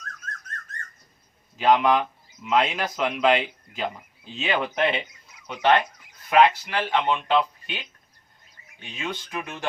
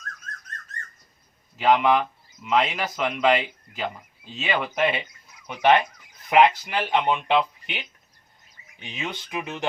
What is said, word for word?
Gamma minus one by gamma. ये होता है होता है fractional amount of heat used to do the